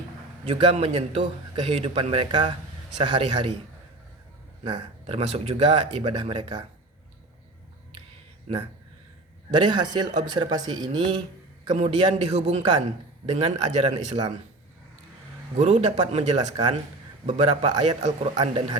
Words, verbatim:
juga menyentuh kehidupan mereka sehari-hari. Nah, termasuk juga ibadah mereka. Nah, dari hasil observasi ini kemudian dihubungkan dengan ajaran Islam. Guru dapat menjelaskan beberapa ayat Al-Quran dan hadis